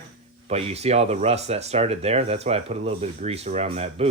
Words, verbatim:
But you see all the rust that started there? That's why I put a little bit of grease around that boot.